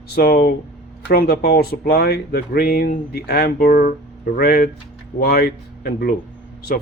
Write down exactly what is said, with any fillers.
So from the power supply, the green, the amber, the red, white, and blue. So